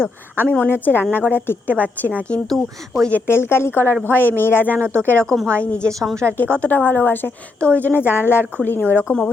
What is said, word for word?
আমি মনে হচ্ছে রান্নাঘরে আর টিকতে পারছি না, কিন্তু ওই যে তেলকালি করার ভয়ে মেয়েরা জানো তো কীরকম হয়, নিজের সংসারকে কতটা ভালোবাসে, তো ওই জন্য জানালা আর খুলিনি। ওইরকম